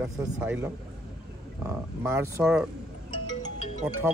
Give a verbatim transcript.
আছে চাই লম মাৰ্চৰ প্ৰথম